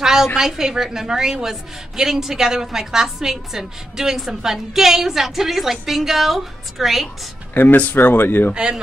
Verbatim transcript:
Child, my favorite memory was getting together with my classmates and doing some fun games, activities like bingo. It's great. And Miss Fair, what about you? And